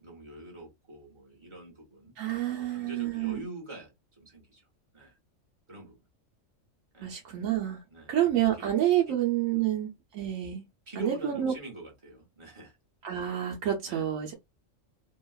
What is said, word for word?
너무 여유롭고 뭐 이런 부분 어 경제적 아. 여유가 좀 생기죠. 네. 그런 부분. 예. 그러시구나. 네. 그러면 피 피 음. 아내분은 예. 피로보다는 아내분은 욕심인 것 같아요. 네. 아 네. 그렇죠. 이제